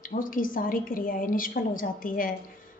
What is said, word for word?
उसकी सारी क्रियाएं निष्फल हो जाती है।